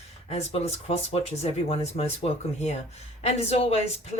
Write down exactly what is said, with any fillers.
as well as cross watchers. Everyone is most welcome here. And as always, please